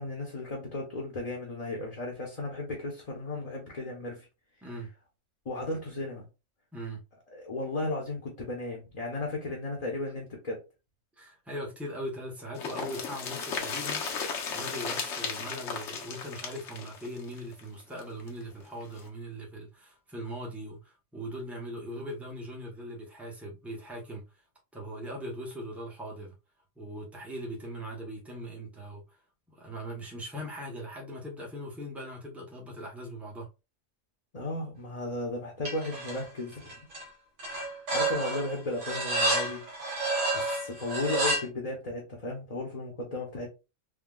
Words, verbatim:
عن الناس اللي كانت بتقعد تقول ده جامد وده هيبقى مش عارف ايه. اصل انا بحب كريستوفر نولان وبحب كيليان ميرفي امم وحضرته سينما. امم والله العظيم كنت بنام، يعني انا فاكر ان انا تقريبا نمت بجد. ايوه كتير قوي، ثلاث ساعات واول ساعه ونص تقريبا الراجل بس ملل، وانت مش عارف هم فين، مين اللي في المستقبل ومين اللي في الحاضر ومين اللي في في الماضي و- ودول بيعملوا ايه، وروبرت داوني جونيور ده اللي بيتحاسب بيتحاكم، طب هو ليه ابيض واسود وده الحاضر، والتحقيق اللي بيتم معاه ده بيتم امتى و... انا مش مش فاهم حاجه لحد ما تبدا فين وفين بقى، لما تبدا تربط الاحداث ببعضها. اه ما ده, ده محتاج واحد مركز. عارف انا والله بحب الافلام النوعية دي، بس طولوا قوي في البدايه بتاعتها، فاهم؟ طولوا في المقدمه بتاعتها.